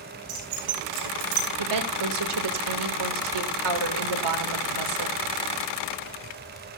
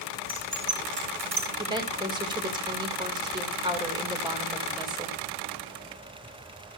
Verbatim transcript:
He bent closer to the tiny filled tea powder in the bottom of the vessel.